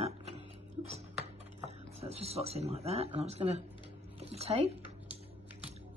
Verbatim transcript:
that. Oops. So it just slots in like that, and I'm just going to put the tape